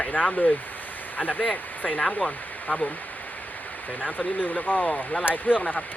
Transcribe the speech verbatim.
ใส่น้ำเลยอันดับแรกใส่น้ำก่อนครับผมใส่น้ำสักนิดนึงแล้วก็ละลายเครื่องนะครับ